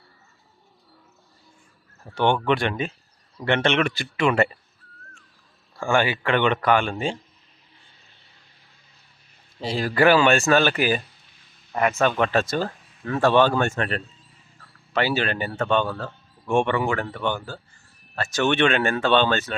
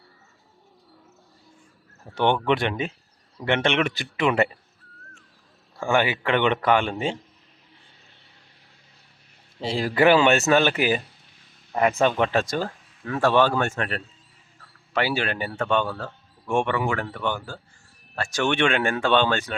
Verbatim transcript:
తోక కూడా చూడండి, గంటలు కూడా చుట్టూ ఉంటాయి. అలాగే ఇక్కడ కూడా కాలు ఉంది. ఈ విగ్రహం మలిసిన వాళ్ళకి హ్యాట్స్ ఆఫ్ కొట్టచ్చు. ఎంత బాగా మలిసినట్టండి. పైన చూడండి ఎంత బాగుందో, గోపురం కూడా ఎంత బాగుందో, ఆ చెవు చూడండి ఎంత బాగా మలిసినట్టు.